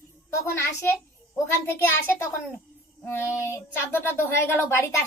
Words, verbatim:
তখন আসে, ওখান থেকে আসে তখন চাদ্দ টাদ্দ হয়ে গেল, বাড়িতে